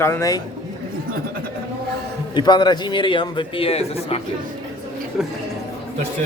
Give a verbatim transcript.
i pan Radzimir ją wypije ze smakiem.